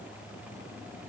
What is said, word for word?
(no speech)